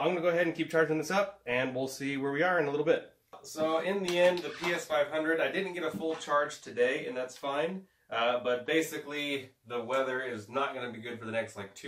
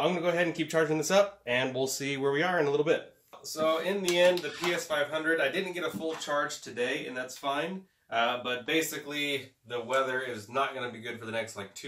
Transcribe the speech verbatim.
I'm going to go ahead and keep charging this up, and we'll see where we are in a little bit. So in the end, the P S five hundred, I didn't get a full charge today, and that's fine. Uh, but basically, the weather is not going to be good for the next like two